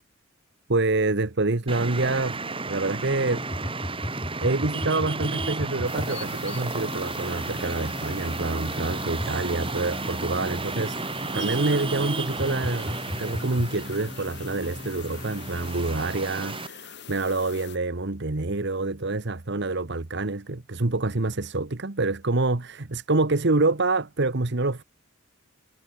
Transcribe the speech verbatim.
Pues después de Islandia, la verdad es que he visitado bastantes países de Europa, pero casi todos han sido por la zona cercana de España, en plan Francia, Italia, Pe- Portugal. Entonces, también me llama un poquito la... Tengo como inquietudes por la zona del este de Europa, en plan Bulgaria. Me han hablado bien de Montenegro, de toda esa zona de los Balcanes, que, que es un poco así más exótica, pero es como, es como que es Europa, pero como si no lo fuera.